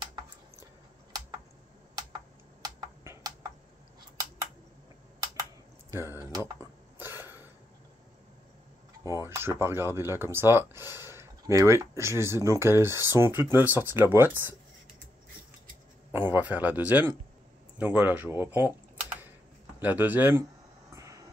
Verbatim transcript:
Euh, non. Bon, je vais pas regarder là comme ça. Mais oui, je les ai... donc elles sont toutes neuves sorties de la boîte. On va faire la deuxième. Donc voilà, je reprends. La deuxième.